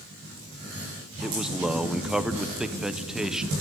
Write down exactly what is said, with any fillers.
It was low and covered with thick vegetation.